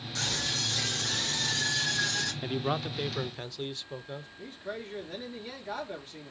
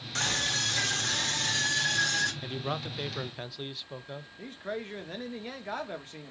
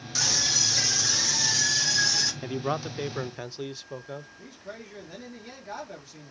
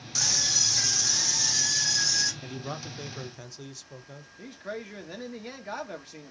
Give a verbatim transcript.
Have you brought the paper and pencil you spoke of? He's crazier than anything Yank I've ever seen